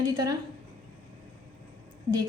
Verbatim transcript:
ਦੀ ਤਰ੍ਹਾਂ ਦੇਖ